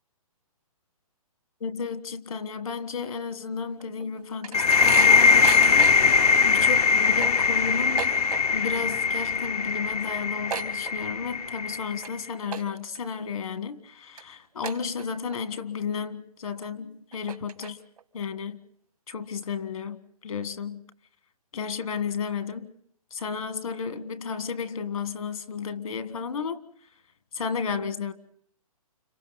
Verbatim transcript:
Evet, evet, cidden ya, bence en azından dediğin gibi fantastik kahraman dışında birçok bilim kurgunun biraz gerçekten bilime dayalı olduğunu düşünüyorum ve tabii sonrasında senaryo artı senaryo yani. Onun dışında zaten en çok bilinen zaten Harry Potter yani çok izleniliyor biliyorsun. Gerçi ben izlemedim. Senden aslında öyle bir tavsiye bekliyordum aslında nasıldır diye falan ama sen de galiba izlemedin.